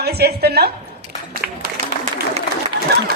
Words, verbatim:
చేస్తున్నాం.